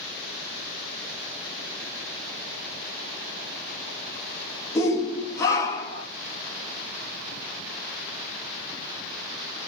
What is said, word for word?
(no speech)